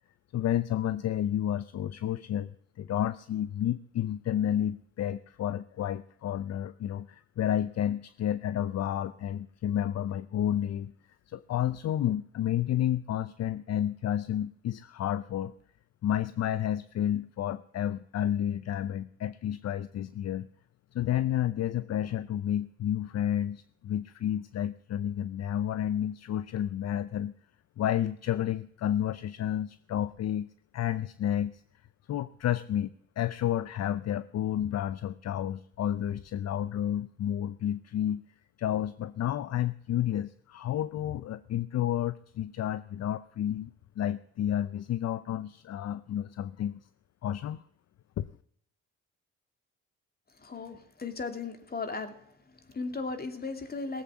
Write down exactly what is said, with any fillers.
So when someone say you are so social, they don't see me internally begged for a quiet corner, you know, where I can stare at a wall and remember my own name. So also m- maintaining constant enthusiasm is hard work. My smile has failed for ev- early retirement at least twice this year. So then uh, there's a pressure to make new friends, which feels like running a never-ending social marathon while juggling conversations, topics, and snacks. So trust me, extroverts have their own brands of chaos, although it's a louder, more glittery chaos. But now I'm curious, how do uh, introverts recharge without feeling like they are missing out on uh, you know something awesome? Oh, recharging for an introvert is basically like